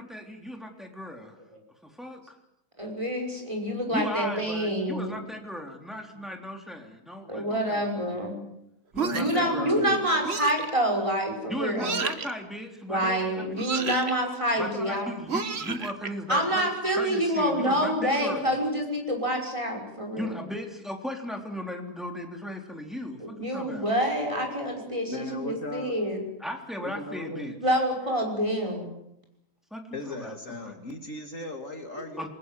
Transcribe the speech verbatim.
That, you, you was not that girl. The fuck? A bitch, and you look like you that thing. You was not that girl. Not, not no shade. No. Whatever. You know, you not my type though. Like, you were my type, bitch. Like, you not my type, y'all. I'm not feeling you on no day, so you just need to watch out for real. You a bitch. Of course, you're not feeling no day, bitch. I ain't feeling you. Fuck you what? I can't understand shit you just said. I said what I said, bitch. Blow the fuck down. Fuck you. His ass sound geeky as hell. Why you arguing?